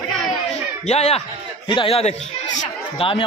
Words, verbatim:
या या इधर इधर देख गामी